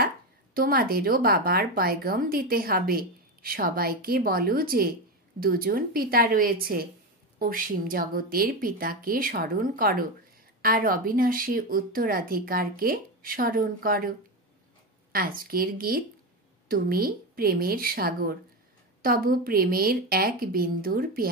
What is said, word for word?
তোমাদেরও বাবার পয়গম দিতে হবে। সবাইকে বলো যে দুজন পিতা রয়েছে। অসীম জগতের পিতাকে স্মরণ করো আর অবিনাশী উত্তরাধিকারকে স্মরণ করো। আজকের গীত, তুমি প্রেমের সাগর, তব প্রেমের এক বিন্দুর